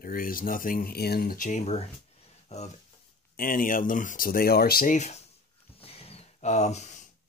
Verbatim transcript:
There is nothing in the chamber of any of them, so they are safe. Um,